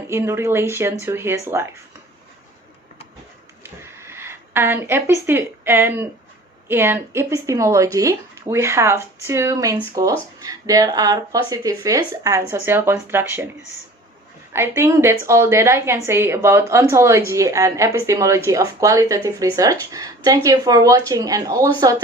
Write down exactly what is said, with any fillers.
in relation to his life. And, epistem and in epistemology, we have two main schools. There are positivists and social constructionists. I think that's all that I can say about ontology and epistemology of qualitative research. Thank you for watching, and also